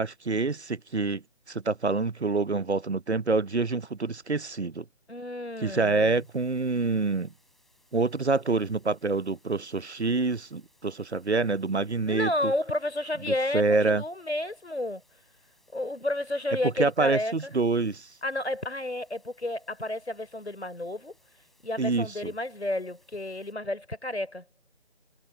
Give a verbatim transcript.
Acho que esse que você tá falando, que o Logan volta no tempo, é o Dias de um Futuro Esquecido, que já Hum. é com com outros atores no papel do Professor X, Professor Xavier, né? Do Magneto, Não, o professor do Xavier Fera. continua o mesmo. O, o professor É Xavier, porque aquele aparece os careca. dois. Ah, não, é, ah, é, é porque aparece a versão dele mais novo e a versão dele Isso. mais velho, porque ele mais velho fica careca.